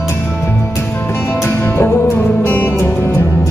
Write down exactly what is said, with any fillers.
(no speech)